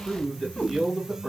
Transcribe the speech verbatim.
Prove that the yield of the